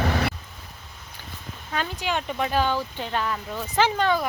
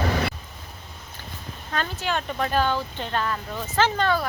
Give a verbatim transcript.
हामी चाहिँ अटोबाट उत्रेर हाम्रो सानो